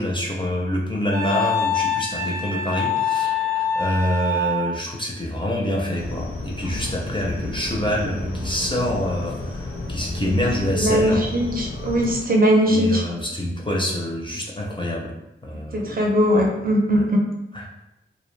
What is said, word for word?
sur euh, le pont de l'Alma, ou je sais plus, c'était un des ponts de Paris. Euh, je trouve que c'était vraiment bien fait, quoi. Et puis juste après, avec le cheval qui sort, euh, qui, qui émerge de la scène. Magnifique, oui, c'était magnifique. Euh, c'était une prouesse euh, juste incroyable. Euh... C'était très beau, ouais. Mmh, mmh, mmh.